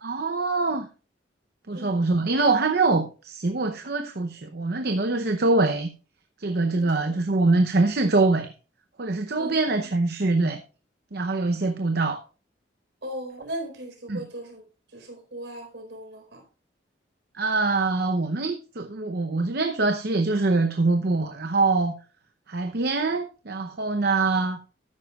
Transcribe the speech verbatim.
哦，不错不错，因为我还没有骑过车出去，我们顶多就是周围这个这个，就是我们城市周围或者是周边的城市，对，然后有一些步道。哦，那你平时会嗯。做什么？就是户外活动的话，呃，我们主我我这边主要其实也就是徒徒步，然后海边，然后呢。